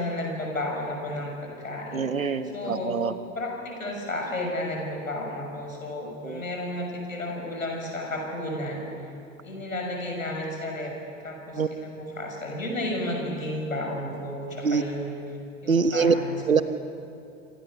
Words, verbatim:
nagbabaon ako ng pagkain. Mm, So, oo. praktikal sa'kin na nagbabaon ako. So, kung merong natitirang ulam sa hapunan, inilalagay namin sa ref tapos kinabukasan yun na yung magiging baon ko tsaka yung yung Iinit kanin. mo lang. So